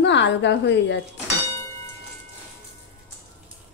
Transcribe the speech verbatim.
আলগা হয়ে যাচ্ছে।